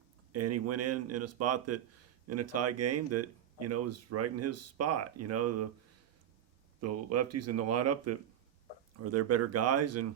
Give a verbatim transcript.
and he went in in a spot that, in a tie game that, you know, was right in his spot. You know, the the lefties in the lineup that are their better guys, and